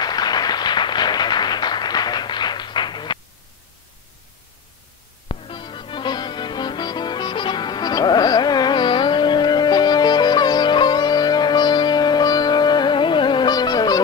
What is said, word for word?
(no speech)